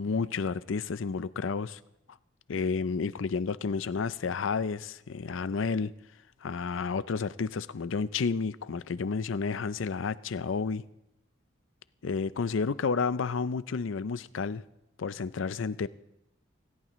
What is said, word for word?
muchos artistas involucrados, em, incluyendo al que mencionaste, a Hades, eh, a Anuel, a otros artistas como John Chimmy, como el que yo mencioné, Hansel A H, a Obi. Eh, considero que ahora han bajado mucho el nivel musical por centrarse en temas